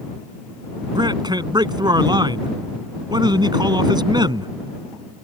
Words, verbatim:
Grant can't break through our line. Why doesn't he call off his men?